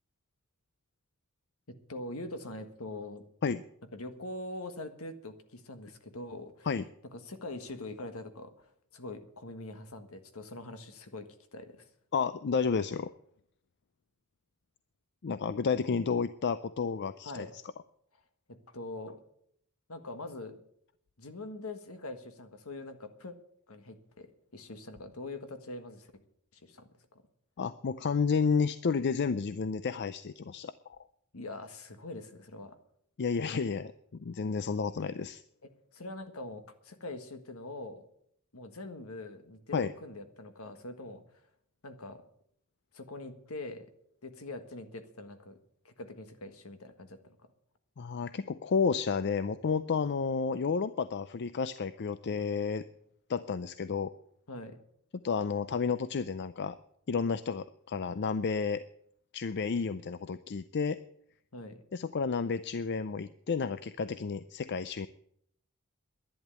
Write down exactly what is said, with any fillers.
えっと、ゆうとさん、えっと、はい、なんか旅行をされてるってお聞きしたんですけど、はい。なんか世界一周とか行かれたりとか、すごい小耳に挟んで、ちょっとその話すごい聞きたいです。あ、大丈夫ですよ。なんか具体的にどういったことが聞きたはい。いですか？えっと、なんかまず、自分で世界一周したのか、そういうなんかプロに入って一周したのか、どういう形でまず世界一周したんですか？あ、もう完全に一人で全部自分で手配していきました。いやー、すごいですね、それは。いやいやいやいや、全然そんなことないです。え、それはなんかもう、世界一周っていうのを、もう全部日程はい。とか組んでやったのか、それとも、なんか、そこに行って、で、次あっちに行ってやってたら、なんか、結果的に世界一周みたいな感じだったのか。あー、結構後者で、もともとあの、ヨーロッパとアフリカしか行く予定だったんですけど、はい。ちょっとあの、旅の途中でなんか、いろんな人がから南米、中米いいよみたいなことを聞いて、はい。で、そこから南米、中米も行って、なんか結果的に世界一周